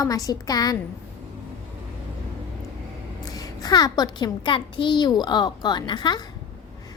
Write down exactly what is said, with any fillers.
เข้ามาชิดกันค่ะปลดเข็มกัดที่อยู่ออกก่อนนะคะ